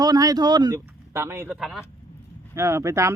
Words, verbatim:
โทนให้โทนตามไอ้รถถังนะเออไปตาม